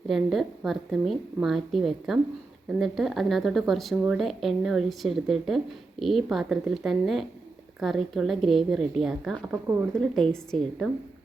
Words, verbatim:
രണ്ട് വറുത്ത മീൻ മാറ്റി വെക്കാം. എന്നിട്ട് അതിനകത്തോട്ട് കുറച്ചും കൂടെ എണ്ണ ഒഴിച്ചെടുത്തിട്ട് ഈ പാത്രത്തിൽ തന്നെ കറിക്കുള്ള ഗ്രേവി റെഡിയാക്കാം. അപ്പോൾ കൂടുതൽ ടേസ്റ്റ് കിട്ടും.